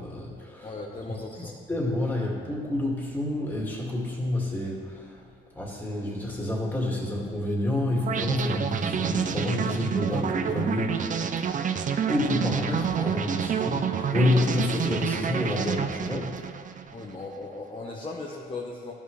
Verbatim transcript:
Ouais, il y a tellement d'options. Système, voilà, il y a beaucoup d'options et chaque option, bah, c'est, ah, c'est- je veux dire, ses avantages et ses inconvénients. Il faut vraiment faire attention, vraiment viser global pour évaluer tous les paramètres par rapport à l'option. Et bien sûr que la décision est la bonne, tu vois. Oui, mais on, on- on n'est jamais sûr que la décision